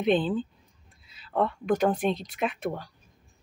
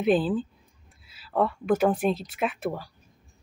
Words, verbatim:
V M. Ó, botãozinho aqui descartou, ó.